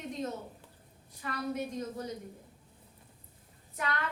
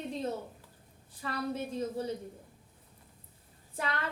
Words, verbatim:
দিও, সামনে দিও বলে দিবে। চার